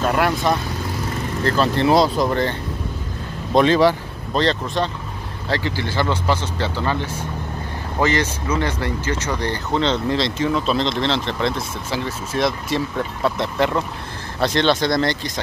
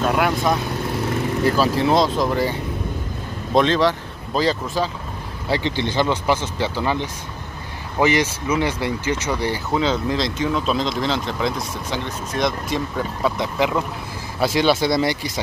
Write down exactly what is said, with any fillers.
Carranza y continúo sobre Bolívar. Voy a cruzar, hay que utilizar los pasos peatonales. Hoy es lunes veintiocho de junio de dos mil veintiuno. Tu amigo divino, entre paréntesis, el sangre suicida, siempre pata de perro. Así es la C D M X.